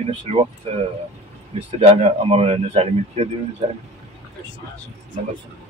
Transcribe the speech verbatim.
في نفس الوقت نستدعى امر نزع الملكيه دون نزع الملكيه.